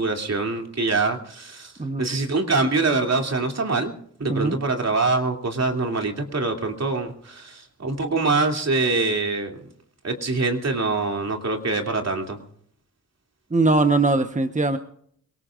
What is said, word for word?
configuración que ya Ujú. necesita un cambio, la verdad. O sea, no está mal, de pronto Ujú. para trabajo, cosas normalitas, pero de pronto un poco más eh, exigente no, no creo que dé para tanto. No, no, no, definitivamente.